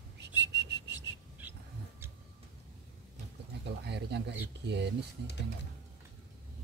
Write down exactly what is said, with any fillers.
Takutnya kalau airnya nggak higienis nih, saya nggak